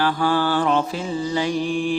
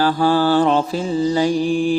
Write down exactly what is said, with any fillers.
النهار في الليل